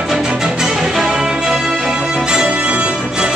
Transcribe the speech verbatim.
(no speech)